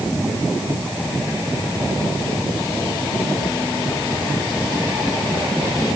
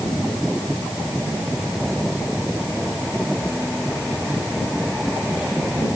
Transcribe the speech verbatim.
(no speech)